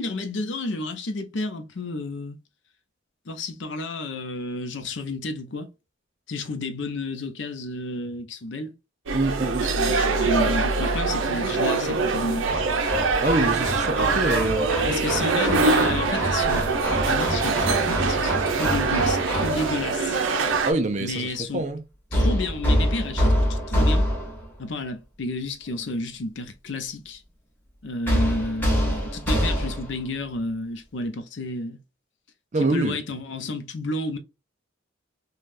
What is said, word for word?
les remettre dedans et je vais me racheter des paires un peu euh, par-ci par-là, euh, genre sur Vinted ou quoi. Tu sais, je trouve des bonnes occasions euh, qui sont belles. Oui, oui, oui. Après, c'est que je vois ça. Ah oui, mais c'est sûr. Après, euh... parce que c'est là où en fait, ils sont dégueulasses. Ah oui, non, mais, mais ça se comprend. Hein. Trop bien. Mais mes paires, elles sont trop bien. À part la Pegasus qui en soit juste une paire classique. Euh, toutes mes paires, je les trouve banger. Euh, je pourrais les porter. Euh, Triple oui, White oui. en, ensemble tout blanc. Ou...